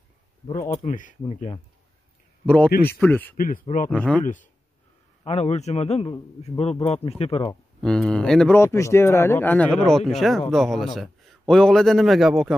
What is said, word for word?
bir oltmish buniki ham. bir oltmish plus. Plus, bir oltmish plus. Ana o'lchamadim, bir oltmish teparoq. Endi bir oltmish deyaveraylik, anaqa bir oltmish ha, xudo xolasa. Oyoqlarda nima gap, akam?